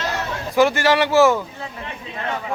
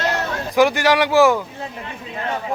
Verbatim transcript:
সরতি দাম লাগবো।